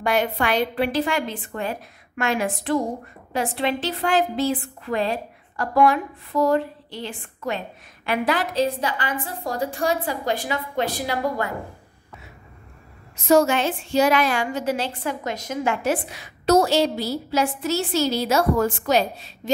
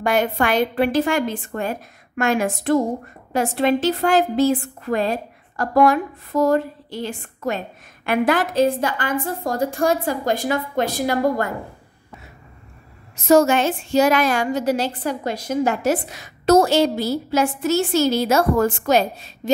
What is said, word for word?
by five, twenty-five b square minus two plus twenty-five b square upon four a square. And that is the answer for the third sub question of question number one. So guys, here I am with the next sub question, that is two a b plus three c d the whole square. We